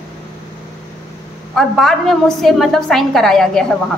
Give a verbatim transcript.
और बाद में मुझसे मतलब साइन कराया गया है वहाँ